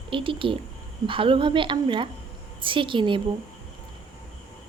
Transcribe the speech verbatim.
এটিকে ভালোভাবে আমরা ছেঁকে নেব।